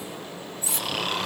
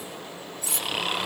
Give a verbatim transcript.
(no speech)